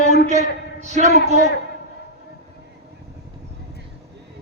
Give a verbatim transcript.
उनके श्रम को